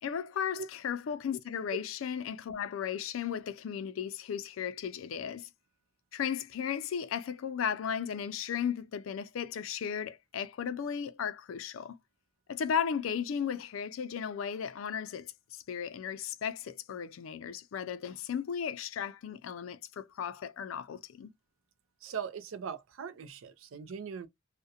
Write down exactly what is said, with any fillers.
It requires careful consideration and collaboration with the communities whose heritage it is. Transparency, ethical guidelines, and ensuring that the benefits are shared equitably are crucial. It's about engaging with heritage in a way that honors its spirit and respects its originators, rather than simply extracting elements for profit or novelty. So it's about partnerships and genuine